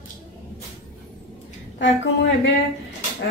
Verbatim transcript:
Tak ako mu ebe